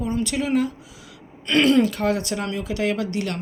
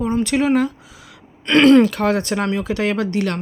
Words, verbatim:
গরম ছিল না, খাওয়া যাচ্ছে না, আমি ওকে তাই আবার দিলাম।